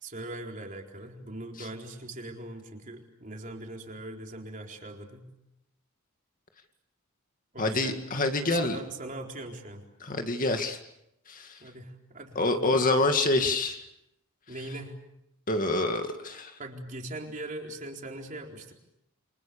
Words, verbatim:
Survivor ile alakalı. Bunu daha önce hiç kimseyle yapamam çünkü ne zaman birine Survivor desem beni aşağıladı. O Hadi yüzden hadi gel. sana sana atıyorum şu an. Hadi gel. Hadi hadi O, o zaman şey neyine? eee, Bak geçen bir ara sen seninle şey yapmıştık.